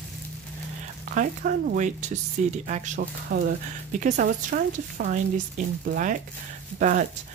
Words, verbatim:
I can't wait to see the actual color, because I was trying to find this in black, but